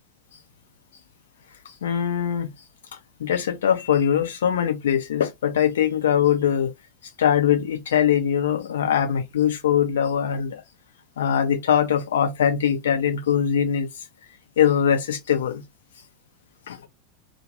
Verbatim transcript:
Mm, that's a tough one, you know, so many places. But I think I would uh, start with Italian, you know. Uh, I'm a huge food lover, and uh, the thought of authentic Italian cuisine is irresistible.